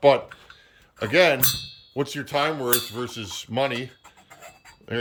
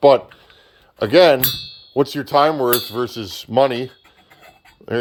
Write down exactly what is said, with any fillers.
But again, what's your time worth versus money?